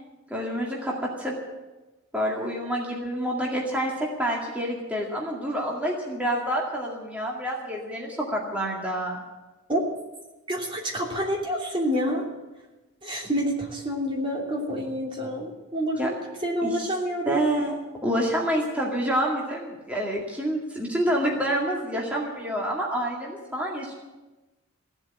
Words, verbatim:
gözümüzü kapatıp böyle uyuma gibi bir moda geçersek belki geri gideriz. Ama dur Allah için biraz daha kalalım ya. Biraz gezinelim sokaklarda. O göz aç kapa ne diyorsun ya? Meditasyon gibi kafayı yiyeceğim. Ya kimseye de ulaşamıyorum. Işte, ulaşamayız tabii şu an bizim e, kim bütün tanıdıklarımız yaşamıyor ama ailemiz falan yaşıyor.